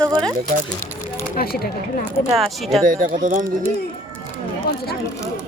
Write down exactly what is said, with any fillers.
করে আশি টাকা। এটা আশি টাকা। এটা কত দাম দিদি? পঞ্চাশ টাকা।